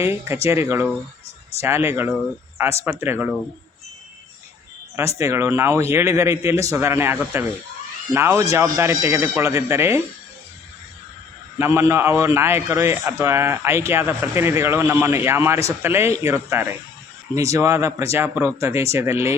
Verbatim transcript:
ಕಚೇರಿಗಳು, ಶಾಲೆಗಳು, ಆಸ್ಪತ್ರೆಗಳು, ರಸ್ತೆಗಳು ನಾವು ಹೇಳಿದ ರೀತಿಯಲ್ಲಿ ಸುಧಾರಣೆ ಆಗುತ್ತವೆ. ನಾವು ಜವಾಬ್ದಾರಿ ತೆಗೆದುಕೊಳ್ಳದಿದ್ದರೆ ನಮ್ಮನ್ನು ಅವರ ನಾಯಕರು ಅಥವಾ ಆಯ್ಕೆಯಾದ ಪ್ರತಿನಿಧಿಗಳು ನಮ್ಮನ್ನು ಯಾಮಾರಿಸುತ್ತಲೇ ಇರುತ್ತಾರೆ. ನಿಜವಾದ ಪ್ರಜಾಪ್ರಭುತ್ವ ದೇಶದಲ್ಲಿ